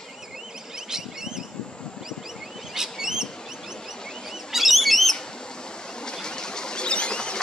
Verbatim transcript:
(no speech)